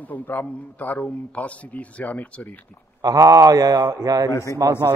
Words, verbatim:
Und darum, darum passt sie dieses Jahr nicht so richtig. Aha, ja, ja, ja, er ist manchmal